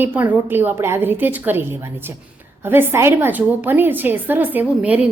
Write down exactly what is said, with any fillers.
એ પણ રોટલીઓ આપણે આવી રીતે જ કરી લેવાની છે. હવે સાઈડમાં જુઓ પનીર છે સરસ એવું મેરીનેટ